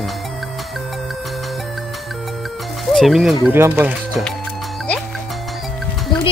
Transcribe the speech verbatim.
재밌는 놀이 한번 하시죠.